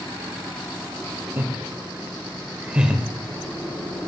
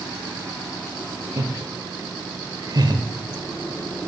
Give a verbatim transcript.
(no speech)